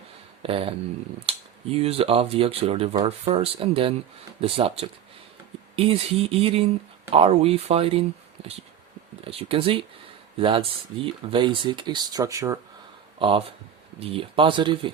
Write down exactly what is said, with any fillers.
um, use of the auxiliary verb first and then the subject. Is he eating? Are we fighting? As you, as you can see, that's the basic structure of the positive